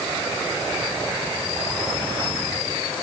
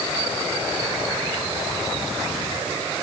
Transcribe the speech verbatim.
(no speech)